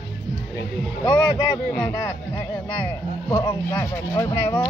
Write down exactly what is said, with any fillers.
Đâu ơi, có đi mà đã, này, này, bộ ông lại phải ơi này bố.